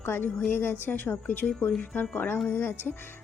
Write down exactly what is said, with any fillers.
কাজ হয়ে গেছে আর সব কিছুই পরিষ্কার করা হয়ে গেছে।